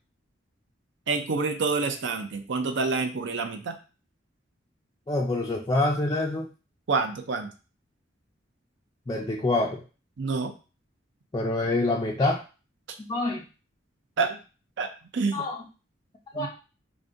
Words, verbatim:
En cubrir todo el estanque. ¿Cuánto tarda en cubrir la mitad? Oh, pero eso es fácil eso. ¿Cuánto? ¿Cuánto? Veinticuatro. No. Pero es la mitad. Voy. No.